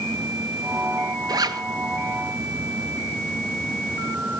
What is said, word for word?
(no speech)